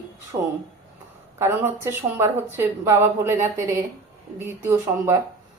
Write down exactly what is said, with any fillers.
সোম, কারণ হচ্ছে সোমবার হচ্ছে বাবা ভোলেনাথের দ্বিতীয় সোমবার,